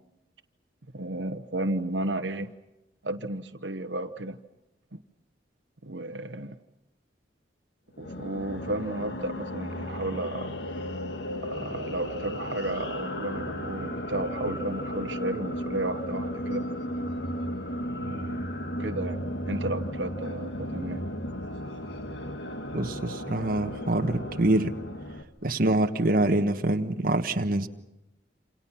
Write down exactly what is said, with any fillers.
آه، فاهم إن أنا إيه قد المسؤولية بقى وكده، و- وفاهم إن أنا أبدأ مثلا أحاول آه، لو احتاجوا حاجة أقول لهم بتاع، وأحاول فاهم أحاول أشيلهم المسؤولية واحدة واحدة كده كده يعني. أنت لو طلعت هتعمل إيه؟ بص الصراحة حوار كبير، بس إنه حوار كبير علينا، فاهم؟ معرفش احنا